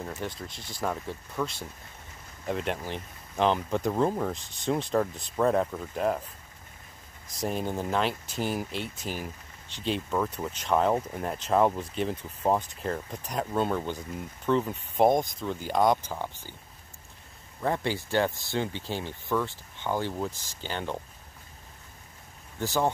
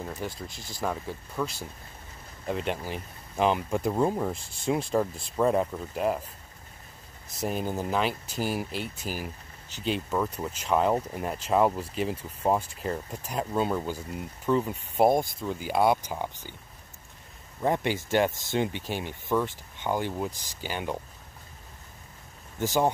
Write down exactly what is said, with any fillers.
in her history. She's just not a good person, evidently. Um, but the rumors soon started to spread after her death, saying in the nineteen eighteen she gave birth to a child, and that child was given to foster care. But that rumor was proven false through the autopsy. Rape's death soon became a first Hollywood scandal. This all